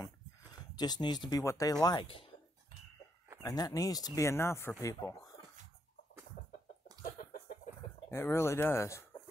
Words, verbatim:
just needs to be what they like. And that needs to be enough for people. It really does.